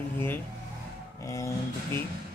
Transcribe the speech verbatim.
here and the key